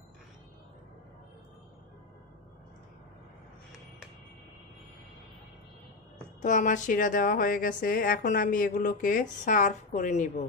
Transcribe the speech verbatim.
তো আমার শিরা দেওয়া হয়ে গেছে, এখন আমি এগুলোকে সার্ভ করে নিব।